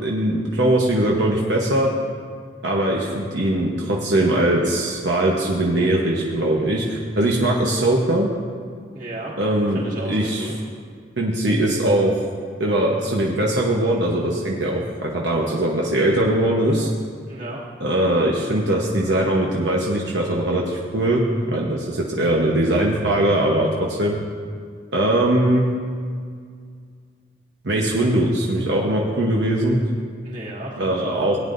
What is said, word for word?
In Clone Wars, wie gesagt, deutlich besser, aber ich finde ihn trotzdem als Wahl zu generisch, glaube ich. Also ich mag Ahsoka. Ja, finde ich Ähm, auch sehr gut. ich finde, sie ist auch immer zunehmend besser geworden. Also das hängt ja auch einfach damit zusammen, dass sie älter geworden ist. Ja. Äh, ich finde das Design auch mit den weißen Lichtschwertern relativ cool. Ich meine, das ist jetzt eher eine Designfrage, aber trotzdem. Ähm, Mace Windu ist für mich auch immer cool gewesen. Ja, Äh, finde ich auch. auch